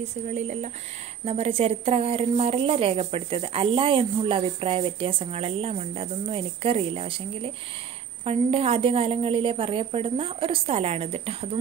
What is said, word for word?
കേസുകളിലെല്ലാം എന്താ പറയുക ചരിത്രകാരന്മാരെല്ലാം രേഖപ്പെടുത്തിയത്. അല്ല എന്നുള്ള അഭിപ്രായ വ്യത്യാസങ്ങളെല്ലാം ഉണ്ട്. അതൊന്നും എനിക്കറിയില്ല. പക്ഷെങ്കിൽ പണ്ട് ആദ്യകാലങ്ങളിലെ പറയപ്പെടുന്ന ഒരു സ്ഥലമാണിത് കേട്ടോ. അതും